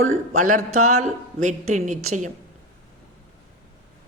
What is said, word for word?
வளர்த்தால் வெற்றி நிச்சயம்.